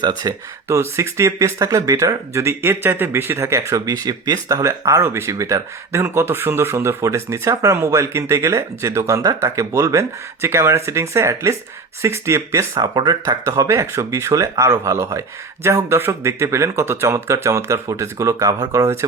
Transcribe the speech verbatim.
আছে। তো sixty FPS থাকলে বেটার, যদি এর চাইতে বেশি থাকে একশো বিশ এফপিএস তাহলে আরও বেশি বেটার। দেখুন কত সুন্দর সুন্দর ফুটেজ নিচ্ছে। আপনারা মোবাইল কিনতে গেলে যে দোকানদার তাকে বলবেন যে ক্যামেরা সেটিংসে অ্যাটলিস্ট সিক্সটি এফপিএস সাপোর্টেড থাকতে হবে, একশো বিশ হলে আরও ভালো হয়। যাই হোক দর্শক, দেখতে পেলেন কত চমৎকার চমৎকার ফুটেজগুলো কাভার করা হয়েছে